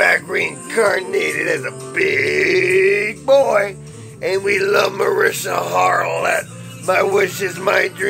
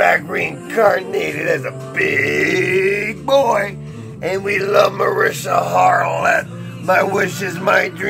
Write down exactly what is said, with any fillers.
back reincarnated as a big boy, and we love Marisha Harlett. My wish is my dream.